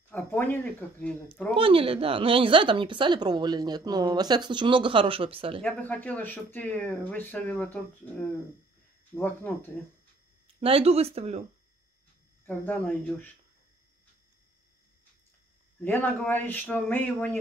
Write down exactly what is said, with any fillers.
А поняли, как резать? Пробовали? Поняли, да. Ну, я не знаю, там не писали, пробовали или нет. Но, mm. во всяком случае, много хорошего писали. Я бы хотела, чтобы ты выставила тут э, блокноты. Найду, выставлю. Когда найдешь? Лена говорит, что мы его не